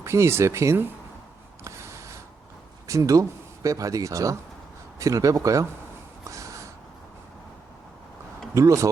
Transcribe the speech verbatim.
핀이 있어요. 핀. 핀도 빼봐야 되겠죠. 자, 핀을 빼볼까요? 눌러서